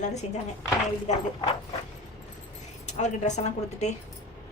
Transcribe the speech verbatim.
எல்லாரும் செஞ்சாங்க என் வீட்டுக்காருக்கு. அவருக்கு ட்ரெஸ் எல்லாம் கொடுத்துட்டு